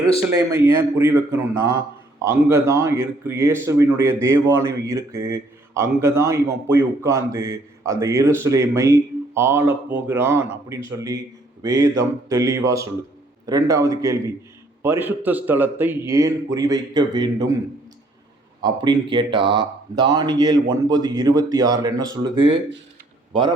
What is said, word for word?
எருசலேமை ஏன் குறி வைக்கணும்னா, அங்கே தான் இருக்கிற இயேசுவினுடைய தேவாலயம் இருக்குது. அங்கே தான் இவன் போய் உட்கார்ந்து அந்த எருசலேமை ஆள போகிறான் அப்படின்னு சொல்லி வேதம் தெளிவாக சொல்லுது. ரெண்டாவது கேள்வி, பரிசுத்த ஸ்தலத்தை ஏன் குறிவைக்க வேண்டும் அப்படின்னு கேட்டால், தானியேல் ஒன்பது இருபத்தி ஆறில் என்ன சொல்லுது? வர